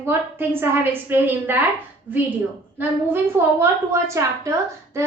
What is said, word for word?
what things I have explained in that video. Now moving forward to our chapter, the